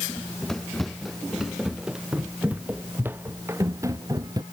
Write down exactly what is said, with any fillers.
(no speech)